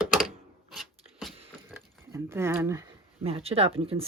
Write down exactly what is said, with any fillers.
And then match it up, and you can